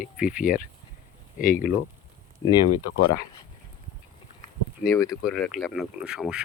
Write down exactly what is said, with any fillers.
PPR এইগুলো নিয়মিত করা নিয়মিত করে রাখলে আপনার কোনো সমস্যা